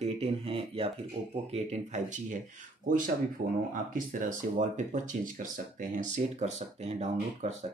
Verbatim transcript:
के टेन है या फिर ओप्पो के टेन फाइव जी है, कोई सा भी फ़ोन हो, आप किस तरह से वॉलपेपर चेंज कर सकते हैं, सेट कर सकते हैं, डाउनलोड कर सकते हैं।